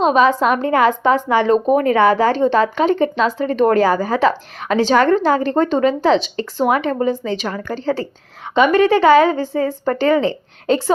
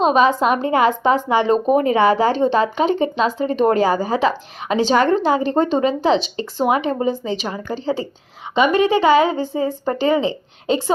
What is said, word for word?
અવાજ સાંભળીને આસપાસના લોકો અને રાહદારીઓ તાત્કાલિક ઘટના સ્થળે દોડી આવ્યા હતા અને જાગૃત નાગરિકોએ તુરંત જ એકસો આઠ એમ્બ્યુલન્સને જાણ કરી હતી. ગંભીર રીતે ઘાયલ વિશેષ પટેલને એકસો